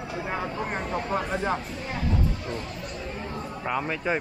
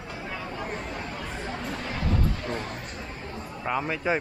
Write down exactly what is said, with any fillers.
Tuh, rame coy.